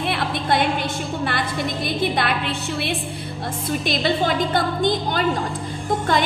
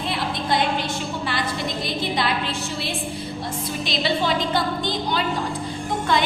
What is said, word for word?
अपने current ratio को match करने के लिए कि that ratio is suitable for the company और नॉट। तो